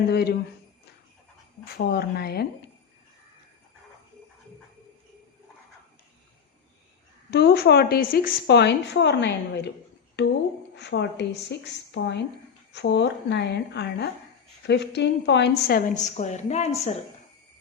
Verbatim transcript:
എന്ത് വരും? Four nine to forty six point four nine വരും. To forty six point four nine ആണ് fifteen point seven സ്ക്വയറിൻ്റെ answer.